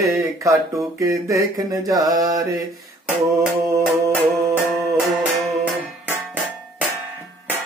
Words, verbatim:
खाटू के देख नजारे हो।